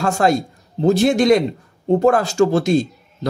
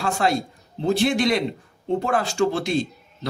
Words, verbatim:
ভাষায় বুঝিয়ে দিলেন উপরাষ্ট্রপতি।